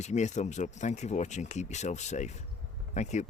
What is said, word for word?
Give me a thumbs up. Thank you for watching. Keep yourself safe. Thank you.